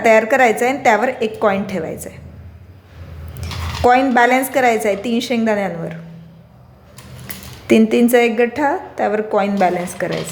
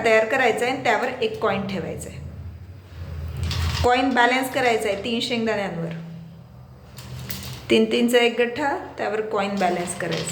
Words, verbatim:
तयार करायचा आहे आणि त्यावर एक कॉईन ठेवायचा आहे. कॉईन बॅलन्स करायचा आहे तीन शेंगदाण्यांवर. तीन तीनचा एक गठ्ठा, त्यावर कॉईन बॅलन्स करायचा.